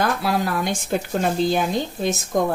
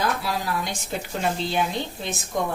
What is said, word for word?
మనం నానేసి పెట్టుకున్న బియ్యాన్ని వేసుకోవాలి.